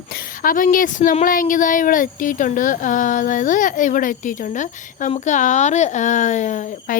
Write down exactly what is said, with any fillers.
അപ്പം ഗൈസ് നമ്മളാണെങ്കിൽ ഇതാ ഇവിടെ എത്തിയിട്ടുണ്ട്, അതായത് ഇവിടെ എത്തിയിട്ടുണ്ട്. നമുക്ക് ആറ്